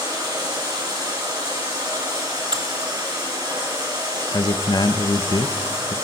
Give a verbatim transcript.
As it planned, we do.